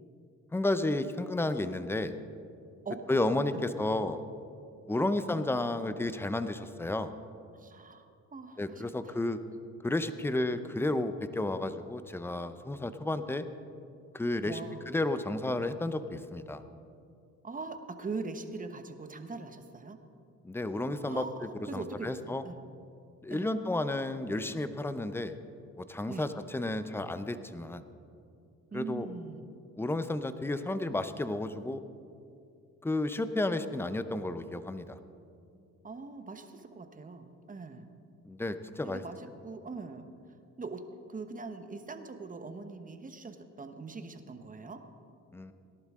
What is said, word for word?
한 가지 생각나는 게 있는데 그 어. 저희 어머니께서 우렁이 쌈장을 되게 잘 만드셨어요. 네 아 그래서 진짜. 그 그 레시피를 그대로 베껴 와 가지고 제가 스무 살 초반 때 그 레시피 와. 그대로 장사를 했던 적도 있습니다. 아 아 그 레시피를 가지고 장사를 하셨어요? 네 우렁이 쌈밥집으로 그래서 장사를 어떻게 예. 해서 일 예. 년 동안은 열심히 팔았는데 뭐 장사 네. 자체는 잘 안 됐지만 그래도 음. 우렁이 쌈장 되게 사람들이 맛있게 먹어 주고 그 실패한 레시피는 아니었던 걸로 기억합니다. 아 맛있었을 것 같아요. 예. 네 진짜 되게 맛있었어요. 맛있고 예. 근데 어 그 그냥 일상적으로 어머님이 해 주셨었던 음식이셨던 거예요? 음.